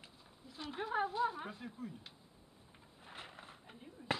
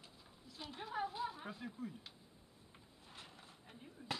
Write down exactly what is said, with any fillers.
Ils sont durs à avoir, hein. Casse les couilles. Elle est où?